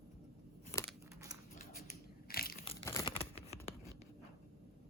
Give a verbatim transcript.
(no speech)